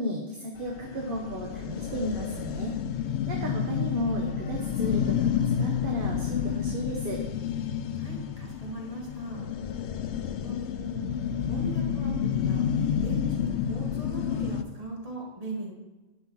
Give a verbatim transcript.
に行き先を書く方法を試してみますね。なんか他にも役立つツールとかコツがあったら教えてほしいです。はい、かしこまりました。翻訳アプリや現地の交通アプリを使うと便利